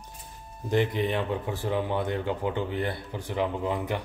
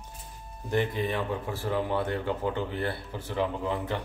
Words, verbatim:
देखिए यहाँ पर परशुराम महादेव का फोटो भी है, परशुराम भगवान का।